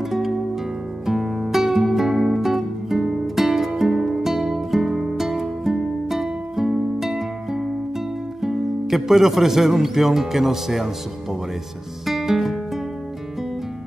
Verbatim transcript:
¿Qué puede ofrecer un peón que no sean sus pobrezas?